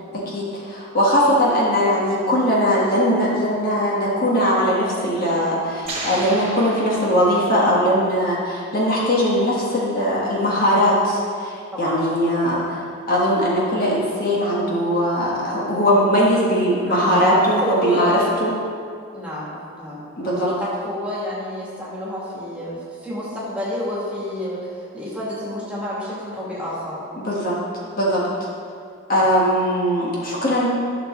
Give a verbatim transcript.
أكيد، وخاصةً أن يعني كلنا لن لن نكون على نفس ال لن نكون في نفس الوظيفة أو لن لن نحتاج لنفس ال المهارات، يعني أظن أن كل إنسان عنده هو مميز بمهاراته وبمعرفته. نعم، نعم، بالضبط. نقاط قوة يعني يستعملها في في مستقبله وفي لإفادة المجتمع بشكل أو بآخر. بالضبط، بالضبط. آمم، شكرًا.